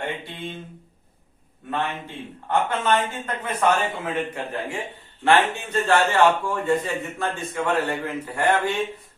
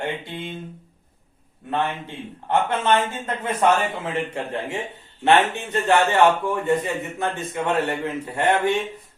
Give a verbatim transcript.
Eighteen, nineteen, आपका nineteen तक में सारे अकोमोडेट कर जाएंगे। नाइनटीन से ज्यादा आपको जैसे जितना डिस्कवर इलेवेंथ है अभी